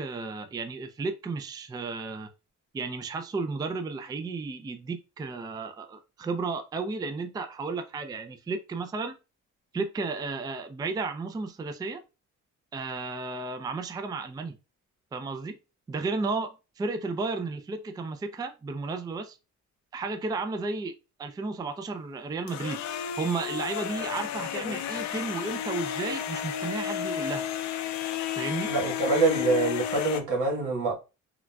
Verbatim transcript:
آه، يعني فليك مش آه، يعني مش حاسه المدرب اللي هيجي يديك آه، خبره قوي، لان انت هقول لك حاجه. يعني فليك مثلا، فليك آه، آه، بعيدا عن موسم الثلاثيه آه، ما عملش حاجه مع المانيا، فاهم قصدي؟ ده غير ان هو فرقه البايرن اللي فليك كان ماسكها بالمناسبه، بس حاجه كده عامله زي ألفين وسبعتاشر ريال مدريد. هم اللعيبه دي عارفه هتعمل ايه فين وامتى وازاي، مش مستنيه حد يقول لها، فاهمني؟ لا وكمان ال- اللي فادهم كمان الم-